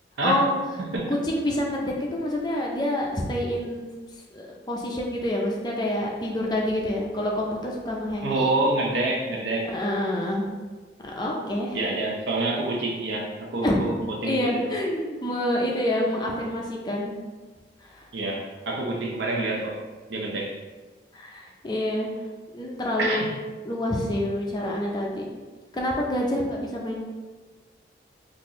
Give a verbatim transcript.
Hah? Oh, kucing bisa ngetek itu maksudnya dia stay in position gitu ya? Maksudnya kayak tidur tadi gitu ya? Kalau komputer suka nge-hang. Oh, ngedek, ngedek. Heeh. Oke. Ya, ya. Soalnya aku kucing, ya. Aku kucing Iya, kucing. me itu ya mengafirmasikan. Iya, aku kucing. Paling lihat kok dia ngedek. Iya, ini terlalu luas sih pembicaraannya tadi. Kenapa gajah nggak bisa main